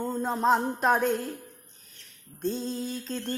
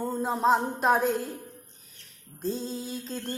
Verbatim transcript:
মৌনমান্তরে দিক দিক